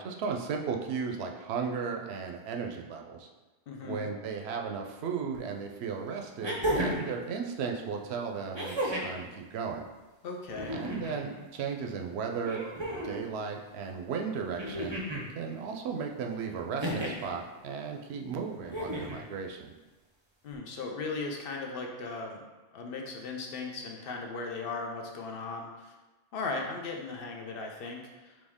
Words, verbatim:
Just on simple cues like hunger and energy levels. Hmm. When they have enough food and they feel rested, then their instincts will tell them it's time to keep going. Okay. And then changes in weather, daylight, and wind direction can also make them leave a resting spot and keep moving on their migration. Mm, so it really is kind of like uh, a mix of instincts and kind of where they are and what's going on. All right, I'm getting the hang of it, I think.